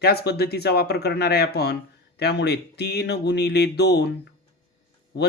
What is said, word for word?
त्याच पद्धतीचा वापर करणार आहे आपण. त्यामुळे तीन गुणिले दोन